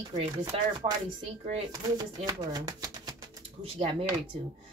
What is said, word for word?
secret, his third party secret. Who is this emperor who she got married to?